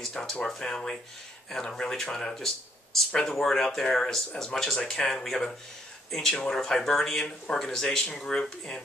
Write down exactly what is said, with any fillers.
he's done to our family, and I'm really trying to just spread the word out there as, as much as I can. We have an Ancient Order of Hibernian organization group in